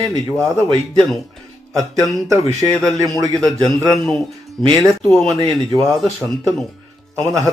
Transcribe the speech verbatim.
ನಿಜವಾದ ವೈದ್ಯನು. ಅತ್ಯಂತ ವಿಷಯದಲ್ಲಿ ಮುಳುಗಿದ ಜನರನ್ನು ಮೇಲೆತ್ತುವವನೇ ನಿಜವಾದ ಸಂತನು. ಅವನ